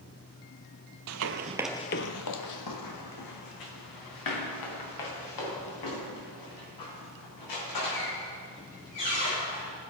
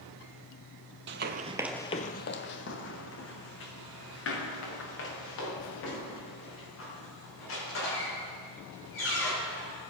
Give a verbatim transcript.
(no speech)